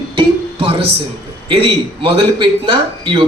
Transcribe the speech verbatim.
fifty percent ఇది మొదలుపెట్టిన